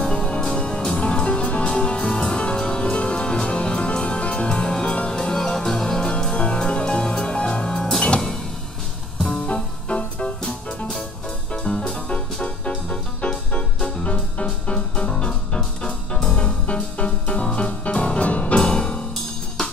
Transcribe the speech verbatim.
(no speech)